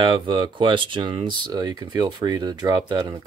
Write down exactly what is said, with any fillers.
have uh, questions, uh, you can feel free to drop that in the